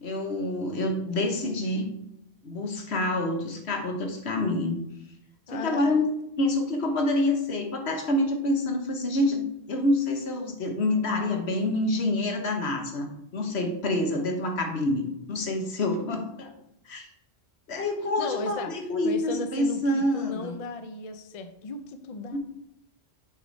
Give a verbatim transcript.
eu eu decidi buscar outros ca outros caminho. Só que agora Aham. eu penso o que que eu poderia ser, hipoteticamente eu pensando, eu falei assim: "Gente, eu não sei se eu eu me daria bem uma engenheira da NASA, não sei, presa dentro de uma cabine, não sei se eu" Aí hoje eu Não, acordei exato. com Pensando isso, assim no que tu não pensando. daria certo. E o que tu dá